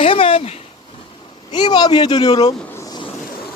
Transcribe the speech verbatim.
Hemen İyim abiye dönüyorum.